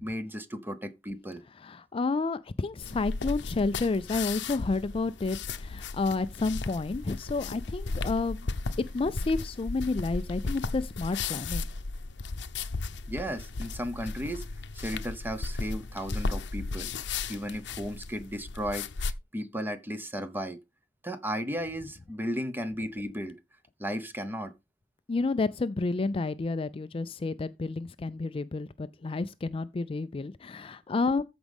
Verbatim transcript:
made just to protect people? Uh, I think cyclone shelters. I also heard about it uh, at some point. So I think uh, it must save so many lives. I think it's a smart planning. Yes, in some countries, shelters have saved thousands of people. Even if homes get destroyed, people at least survive. The idea is building can be rebuilt, lives cannot. You know, that's a brilliant idea that you just say that buildings can be rebuilt, but lives cannot be rebuilt. Uh,